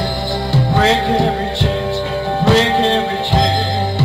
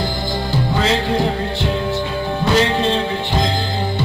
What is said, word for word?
break every chain, break every chain.